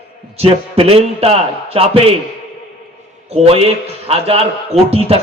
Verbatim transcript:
যে প্লেনটা চাপে কয়েক হাজার কোটি টাকা